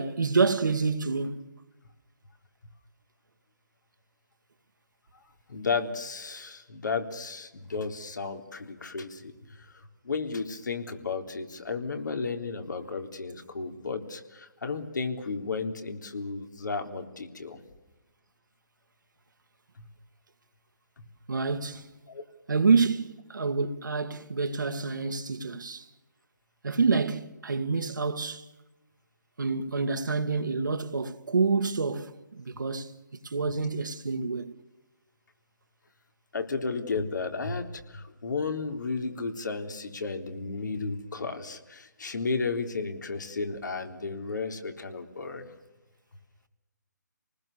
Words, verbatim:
It's just crazy to me. That that does sound pretty crazy. When you think about it, I remember learning about gravity in school, but I don't think we went into that much detail. Right? I wish I would add better science teachers. I feel like I miss out on understanding a lot of cool stuff because it wasn't explained well. I totally get that. I had one really good science teacher in the middle class. She made everything interesting, and the rest were kind of boring.